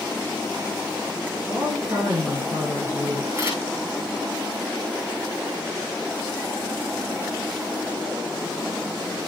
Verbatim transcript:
Oh, coming in front of you.